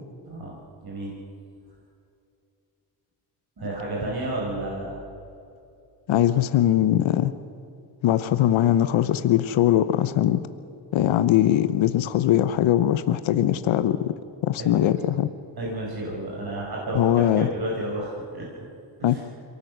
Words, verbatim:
اه جميل. آه، حاجة تانية ولا؟ عايز مثلا آه، بعد فترة معينة خلاص أسيب الشغل وأبقى مثلا آه، عندي بيزنس خاص بيا أو حاجة ومبقاش محتاج إني أشتغل في نفس المجال كده، فاهم؟ أجمل شيء والله، أنا حتى بفكر هو فيها دلوقتي والله.